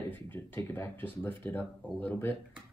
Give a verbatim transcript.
If you just take it back, just lift it up a little bit,